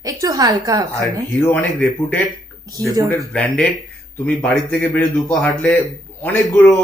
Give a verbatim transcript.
একটু হালকা। আর হিরো অনেক রেপুটেড, রেপুটেড ব্র্যান্ডেড। তুমি বাড়ির থেকে বেরিয়ে দুপা হাঁটলে অনেকগুলো